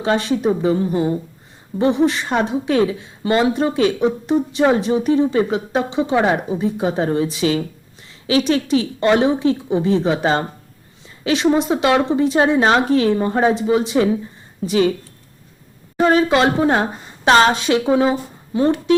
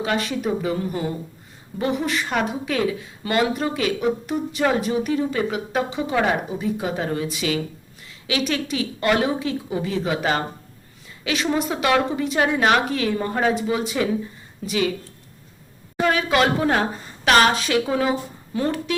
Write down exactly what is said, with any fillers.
প্রকাশিত ব্রহ্ম বহু সাধকের মন্ত্রকে অত্যুজ্জ্বল জ্যোতিরূপে প্রত্যক্ষ করার অভিজ্ঞতা রয়েছে। এটি একটি অলৌকিক অভিজ্ঞতা। এই সমস্ত তর্ক বিচারে না গিয়ে মহারাজ বলছেন যে ঈশ্বরের কল্পনা তা সে কোনো মূর্তি